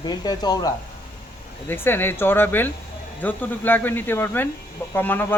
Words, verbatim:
বেলটা চওড়া দেখছেন, এই চওড়া বেল যতটুকু লাগবে নিতে পারবেন, কমানো